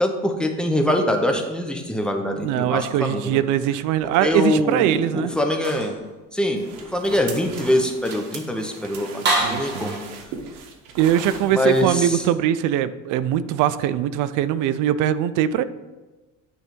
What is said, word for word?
Tanto porque tem rivalidade. Eu acho que não existe rivalidade entre não, o Vasco e o Flamengo. Não, acho que hoje em dia não existe mais. Ah, eu, existe para eles, né? O Flamengo é... Sim, o Flamengo é vinte vezes superior, trinta vezes superior. Não tem como. Eu já conversei Mas... com um amigo sobre isso. Ele é, é muito vascaíno, muito vascaíno mesmo. E eu perguntei para ele.